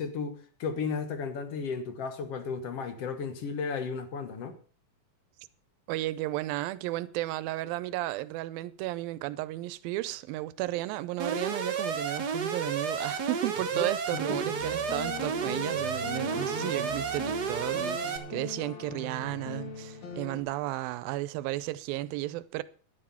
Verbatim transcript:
¿Tú qué opinas de esta cantante y en tu caso cuál te gusta más? Y creo que en Chile hay unas cuantas, ¿no? Oye, qué buena, ¿eh? Qué buen tema. La verdad, mira, realmente a mí me encanta Britney Spears, me gusta Rihanna. Bueno, Rihanna ya como que me da un poquito de miedo por todos estos rumores que han estado en torno a ella. No, no- no sé si viste TikTok y que decían que Rihanna eh, mandaba a desaparecer gente y eso. Pero